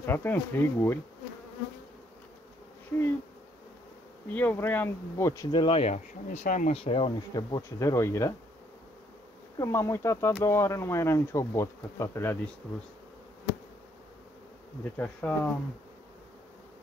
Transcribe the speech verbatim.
Zatem sigur. Și eu vroiam boci de la ea și am zis, hai mă să iau niște boci de roire. Când m-am uitat a doua oară nu mai era nicio bot, că toate le-a distrus. Deci așa